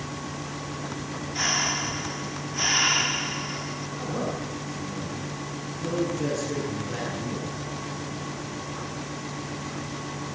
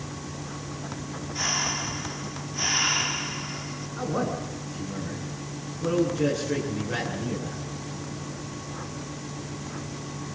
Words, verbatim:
what? Little jet straight to the rat here.